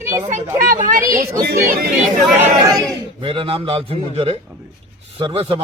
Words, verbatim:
संख्या भारी, मेरा नाम लाल सिंह गुर्जर है। सर्व